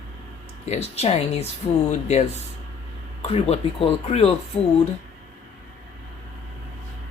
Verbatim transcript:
There's Chinese food. There's what we call Creole food.